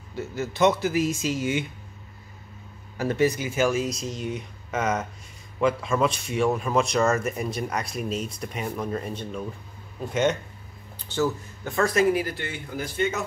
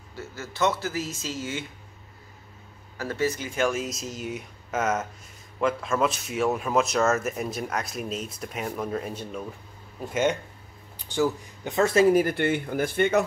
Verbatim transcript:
they talk to the E C U, and they basically tell the E C U uh, what how much fuel and how much air the engine actually needs depending on your engine load. Okay, so the first thing you need to do on this vehicle